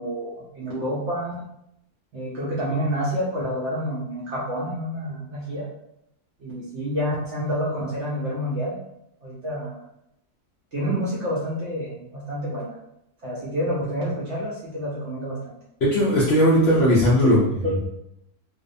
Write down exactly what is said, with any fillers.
o en Europa, eh, creo que también en Asia colaboraron en, en Japón en una, una gira y sí, ya se han dado a conocer a nivel mundial. Ahorita tienen música bastante, bastante buena. O sea, si tienes la oportunidad de escucharlas, sí te las recomiendo bastante. De hecho, estoy ahorita revisándolo.